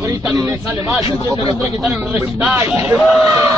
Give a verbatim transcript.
ahorita le sale mal, se siente los tres que están en un recital.